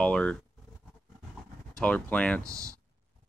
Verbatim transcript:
taller, taller plants.